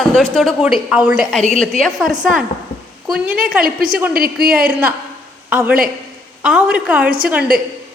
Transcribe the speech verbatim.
സന്തോഷത്തോടു കൂടി അവളുടെ അരികിലെത്തിയ ഫർസാൻ കുഞ്ഞിനെ കളിപ്പിച്ചു കൊണ്ടിരിക്കുകയായിരുന്ന അവളെ ആ ഒരു കാഴ്ച കണ്ട്